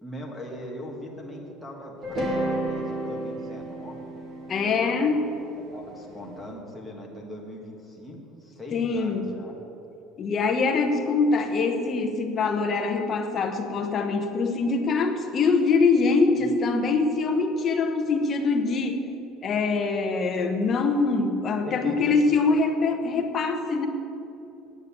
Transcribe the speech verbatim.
Meu, é, eu vi também que estava dois mil e dezenove. É. Estava descontando, você vê, nós estamos em dois mil e vinte e cinco, seis Sim. anos já. E aí era descontar, esse, esse valor era repassado supostamente para os sindicatos e os dirigentes também se omitiram no sentido de é, não, até porque eles tinham um repasse, né?